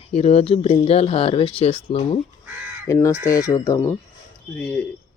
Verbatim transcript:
ఈరోజు brinjal harvest చేస్తున్నాము. ఎన్ని వస్తాయో చూద్దాము. ఇది